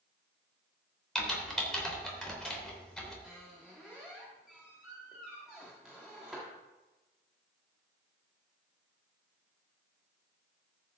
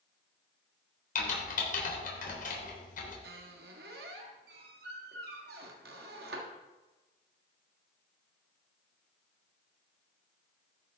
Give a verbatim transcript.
(no speech)